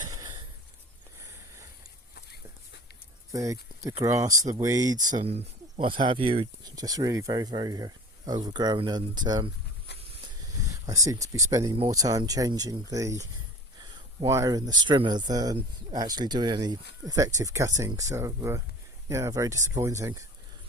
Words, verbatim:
the the grass, the weeds and what have you, just really very very overgrown, and um, I seem to be spending more time changing the wire in the strimmer than actually doing any effective cutting, so uh, yeah, very disappointing.